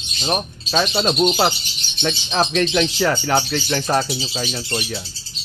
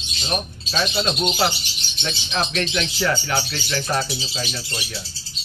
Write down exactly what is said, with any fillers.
Ano? Kahit ano, buo pa. Nag-upgrade lang siya. Pina-upgrade lang sa akin yung kanyang toy yan.